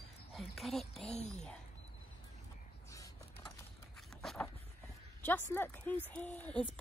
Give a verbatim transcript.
Who could it be? Just look who's here. It's